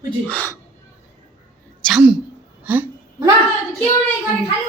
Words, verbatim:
বুঝি জামু হ্যাঁ না কেউ নাই এখানে খালি